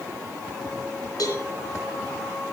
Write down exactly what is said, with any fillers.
(no speech)